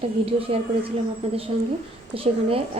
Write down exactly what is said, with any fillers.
একটা video share করেছিলাম আপনাদের সঙ্গে, তো সেখানে